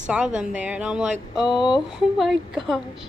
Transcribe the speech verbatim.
Saw them there and I'm like, oh my gosh.